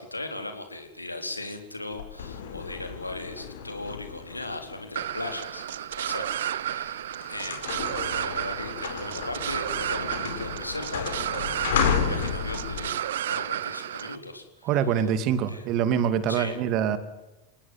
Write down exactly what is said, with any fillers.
Todavía no hablamos de, de ir al centro o de ir a lugares históricos, ni nada, solamente a la playa. Hora cuarenta y cinco, es lo mismo que tardar en ir a,